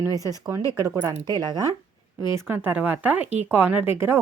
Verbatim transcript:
వేసేసుకోండి. ఇక్కడ కూడా అంతే ఇలాగా వేసుకున్న తర్వాత ఈ కార్నర్ దగ్గర